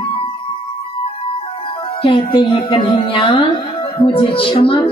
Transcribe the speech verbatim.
कहते हैं कन्हैया मुझे क्षमा